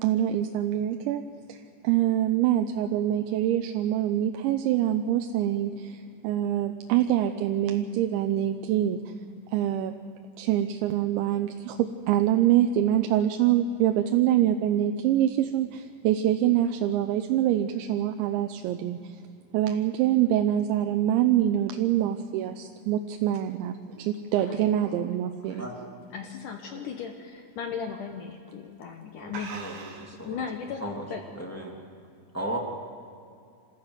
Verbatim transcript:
آنا ایسا میگه که من ترابل میکری شما رو میپذیرم حسین، اگر که مهدی و نگین چنج شدن با هم دیگه، خب الان مهدی من چالشم یا به تو میدم یا به نگین، یکیشون یکی یکی نقش واقعیتون رو بگین چون شما عوض شدین. و اینکه به نظر من مینا جون مافیاست، مطمئنم، چون دیگه نداره مافیا اساسم، چون دیگه من میدم آقای مهدی برمیگردم. نه یه دقیقه بگو آقا